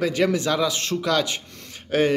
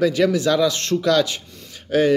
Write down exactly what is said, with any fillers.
Będziemy zaraz szukać